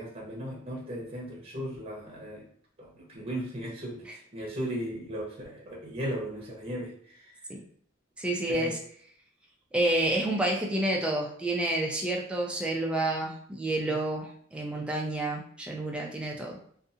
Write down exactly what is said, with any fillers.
también norte, centro, sur, la, eh, los, los pingüinos en el sur, en el sur y los, eh, el hielo, no sé, la nieve. Sí, sí, sí, eh, es, eh, es un país que tiene de todo. Tiene desierto, selva, hielo, eh, montaña, llanura, tiene de todo.